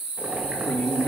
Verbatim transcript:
When you